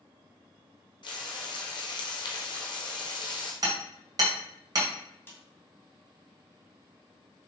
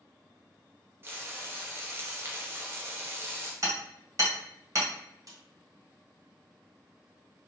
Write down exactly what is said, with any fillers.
(no speech)